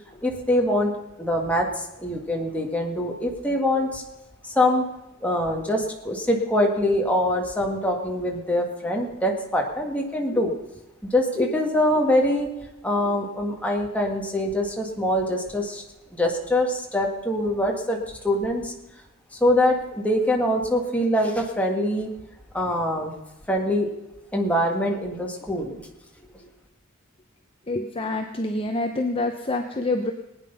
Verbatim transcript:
If they want the maths, you can they can do. If they want some uh, just sit quietly or some talking with their friend, that's partner, they can do. Just it is a very um, um, I can say just a small gesture gesture step towards the students, so that they can also feel like a friendly uh, friendly environment in the school. Exactly, and I think that's actually a